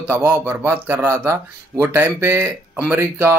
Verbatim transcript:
तबाह बर्बाद कर रहा था। वो टाइम पे अमेरिका